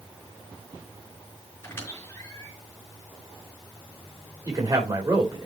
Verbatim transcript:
You can have my robe.